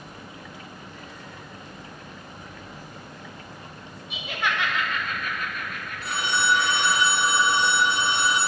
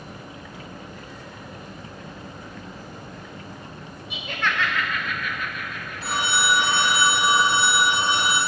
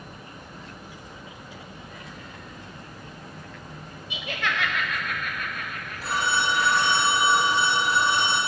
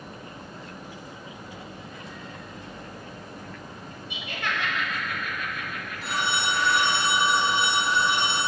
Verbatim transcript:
(no speech)